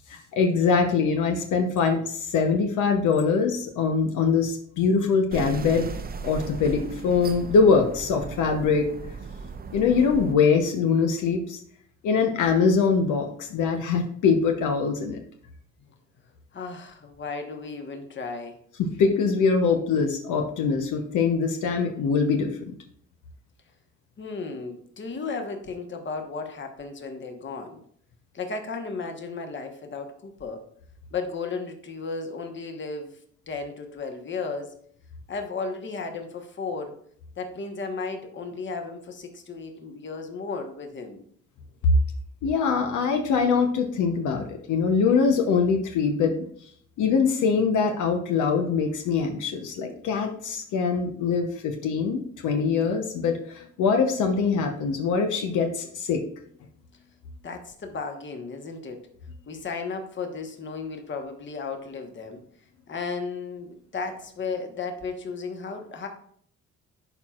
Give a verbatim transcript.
Exactly. You know, I spent five seventy-five dollars on on this beautiful cat bed, orthopedic foam, the works, soft fabric. You know, you know where Luna sleeps? In an Amazon box that had paper towels in it. Ah, why do we even try? Because we are hopeless optimists who think this time it will be different. Hmm, do you ever think about what happens when they're gone? Like, I can't imagine my life without Cooper, but golden retrievers only live ten to twelve years. I've already had him for four. That means I might only have him for six to eight years more with him. Yeah, I try not to think about it. You know, Luna's only three, but even saying that out loud makes me anxious. Like, cats can live fifteen, twenty years, but what if something happens? What if she gets sick? That's the bargain, isn't it? We sign up for this knowing we'll probably outlive them. And that's where that we're choosing how, how